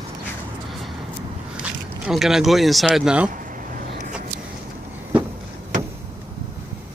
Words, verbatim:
I'm gonna go inside now.